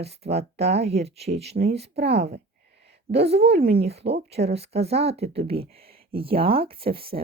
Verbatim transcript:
та гірчичної справи. Дозволь мені, хлопче, розказати тобі, як це все